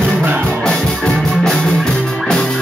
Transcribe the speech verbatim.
(no speech)